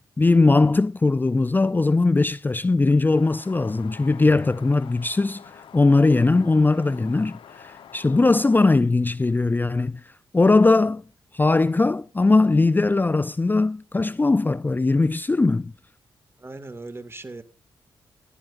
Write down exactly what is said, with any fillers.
bir mantık kurduğumuzda o zaman Beşiktaş'ın birinci olması lazım. Çünkü diğer takımlar güçsüz. Onları yenen onları da yener. İşte burası bana ilginç geliyor yani. Orada harika ama liderle arasında kaç puan fark var? yirmi küsür mü? Aynen öyle bir şey.